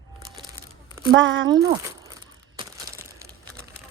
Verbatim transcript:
บางเนาะ